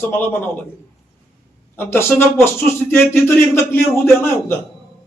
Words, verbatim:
मला म्हणावं लागेल. आणि तसं जर वस्तुस्थिती आहे ती तरी एकदा क्लिअर होऊ द्या ना एकदा.